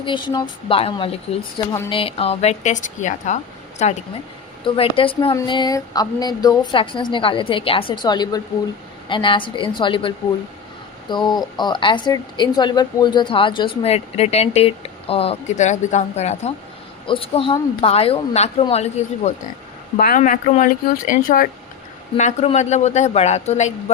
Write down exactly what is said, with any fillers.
Classification of biomolecules जब हमने weight test किया था स्टार्टिंग में, तो वेट टेस्ट में हमने अपने दो फ्रैक्शंस निकाले थे, एक acid soluble pool and acid insoluble pool. तो एसिड इनसॉल्युबल पूल जो था, जो उसमें रिटेंटेट की तरह भी काम कर रहा था, उसको हम बायो मैक्रोमोलिक्यूल्स भी बोलते हैं। Bio macromolecules in short, macro मतलब होता है बड़ा, तो लाइक